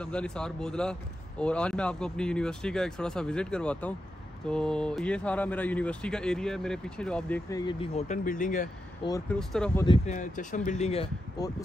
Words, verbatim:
हमजा निसार बोदला और आज मैं आपको अपनी यूनिवर्सिटी का एक थोड़ा सा विज़िट करवाता हूँ। तो ये सारा मेरा यूनिवर्सिटी का एरिया है। मेरे पीछे जो आप देख रहे हैं ये डी होटन बिल्डिंग है और फिर उस तरफ वो देख रहे हैं चशम बिल्डिंग है और